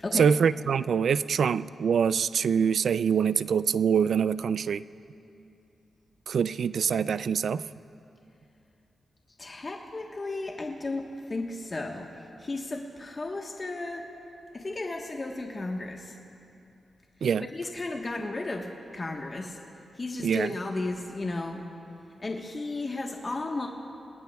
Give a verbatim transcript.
Okay. So, for example, if Trump was to say he wanted to go to war with another country, could he decide that himself? Technically, I don't think so. He's supposed to, I think it has to go through Congress. Yeah. But he's kind of gotten rid of Congress. He's just yeah. doing all these, you know, and he has almost